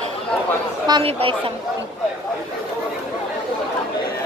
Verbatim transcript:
Mommy, buy something.